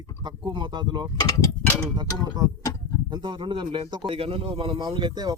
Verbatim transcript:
తక్కువ మోతాదులో తక్కువ మోతాదు ఎంత రెండు గనులు ఎంత పది గనులు మనం మామూలుగా అయితే